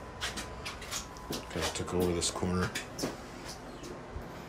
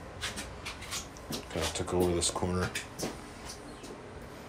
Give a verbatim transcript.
Kind of took over this corner.